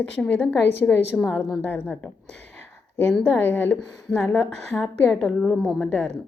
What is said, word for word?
ലക്ഷം വീതം കഴിച്ച് കഴിച്ച് മാറുന്നുണ്ടായിരുന്നു കേട്ടോ. എന്തായാലും നല്ല ഹാപ്പി ആയിട്ടുള്ളൊരു മൊമെൻ്റ് ആയിരുന്നു.